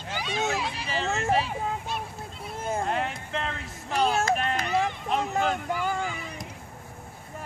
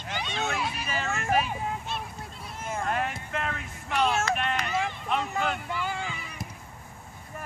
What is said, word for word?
Go easy there, Izzy. And very smart there. Open.